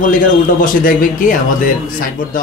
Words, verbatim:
মল্লিকার উল্টো পাশে দেখবেন কি আমাদের সাইনবোর্ড